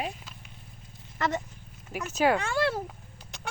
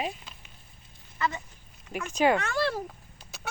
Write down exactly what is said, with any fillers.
দেখছো